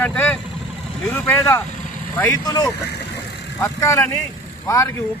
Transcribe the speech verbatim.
అంటే నిరుపేద రైతులు బతకాలని, వారికి